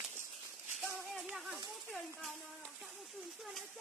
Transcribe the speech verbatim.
Tao em nha, không có tiền cả là chắc một tuần xưa nó